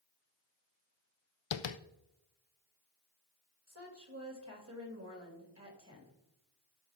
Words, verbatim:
Such was Catherine Morland at ten.